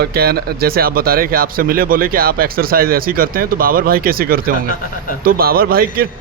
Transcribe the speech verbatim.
क्या जैसे आप बता रहे हैं कि आपसे मिले, बोले कि आप एक्सरसाइज ऐसी करते हैं, तो बाबर भाई कैसे करते होंगे? तो बाबर भाई के